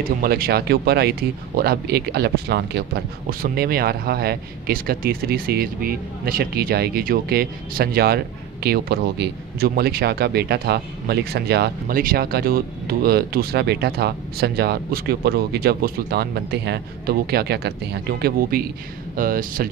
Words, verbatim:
थी मलिक शाह के ऊपर आई थी और अब एक अरसलान के ऊपर। और सुनने में आ रहा है कि इसका तीसरी सीरीज़ भी नशर की जाएगी जो कि संजार के ऊपर होगी। जो मलिक शाह का बेटा था मलिक संजार, मलिक शाह का जो दूसरा बेटा था संजार, उसके ऊपर होगी। जब वो सुल्तान बनते हैं तो वो क्या क्या करते हैं, क्योंकि वो भी